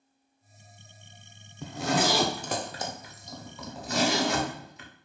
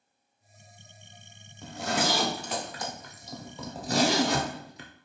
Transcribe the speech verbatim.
(no speech)